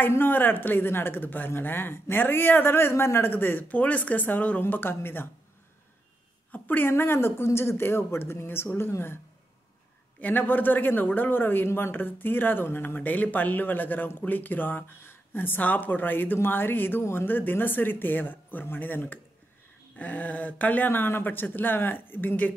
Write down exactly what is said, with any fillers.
இன்னொரு இடத்துல இது நடக்குது பாருங்களேன், நிறைய தடவை இது மாதிரி நடக்குது. போலீஸ் கேஸ் அவ்வளோ ரொம்ப கம்மி தான். அப்படி என்னங்க அந்த குஞ்சுக்கு தேவைப்படுது நீங்கள் சொல்லுங்க. என்னை பொறுத்த வரைக்கும் இந்த உடல் உறவு இன்பன்றது தீராத ஒன்று. நம்ம டெய்லி பல்லு விளக்குறோம், குளிக்கிறோம், சாப்பிட்றோம், இது மாதிரி இதுவும் வந்து தினசரி தேவை ஒரு மனிதனுக்கு. கல்யாணம் ஆன பட்சத்தில் அவன் இங்கே